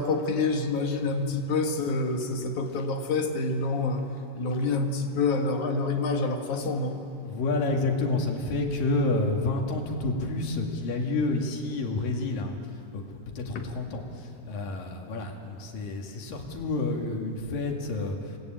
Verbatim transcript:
approprié, j'imagine, un petit peu ce, ce, cet Oktoberfest et ils l'ont ils l'ont mis un petit peu à leur, à leur image, à leur façon, non? Voilà, exactement. Ça ne fait que vingt ans tout au plus qu'il a lieu ici au Brésil, hein. Peut-être trente ans. Euh, voilà, c'est surtout une fête